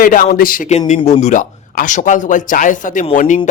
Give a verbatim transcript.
এটা আমাদের সেকেন্ড দিন বন্ধুরা। আর সকাল সকাল চায়ের সাথে মর্নিংটা